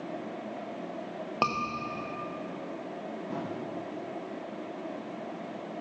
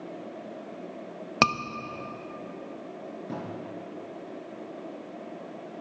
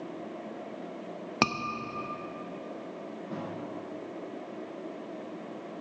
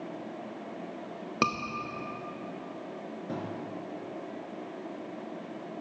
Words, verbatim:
(no speech)